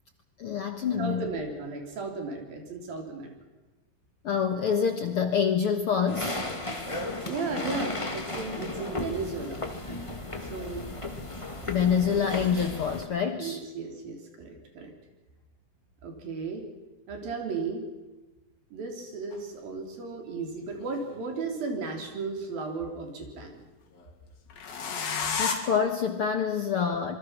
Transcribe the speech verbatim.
Latin South America. America, like South America. It's in South America. Oh, is it the Angel Falls? Yeah, yeah. It's in it's in Venezuela. So Venezuela Angel Falls, right? yes, yes, yes. Correct, correct. Okay. Now tell me, this is also easy. But what what is the national flower of Japan? Of course, Japan is uh,